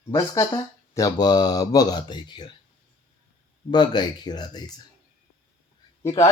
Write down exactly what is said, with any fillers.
बस का आता त्या ब बघा आता खेळ बघा खेळ आता इकडं